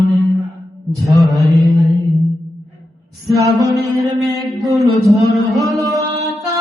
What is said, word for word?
ঝরায় নাই শ্রাবণের মেঘগুলো ঝড় হলো।